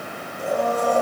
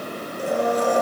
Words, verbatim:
(no speech)